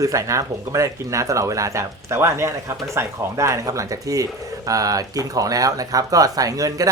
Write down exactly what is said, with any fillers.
คือใส่น้ำผมก็ไม่ได้กินน้ำตลอดเวลาแต่แต่ว่าอันเนี้ยนะครับมันใส่ของได้นะครับหลังจากที่กินของแล้วนะครับก็ใส่เงินก็ได้